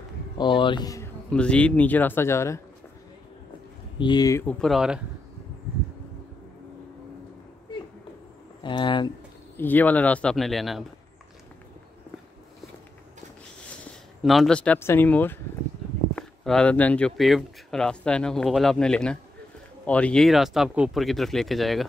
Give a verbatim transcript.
और मज़ीद नीचे रास्ता जा रहा है, ये ऊपर आ रहा है। एंड ये वाला रास्ता आपने लेना है अब। Not the steps any more, rather than जो पेव्ड रास्ता है ना वो वाला आपने लेना है, और यही रास्ता आपको ऊपर की तरफ लेके जाएगा।